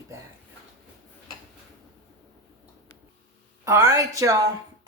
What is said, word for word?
back. All right, y'all.